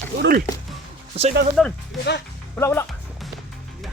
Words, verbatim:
Dol! Masay ka sa Dol! Wala, wala!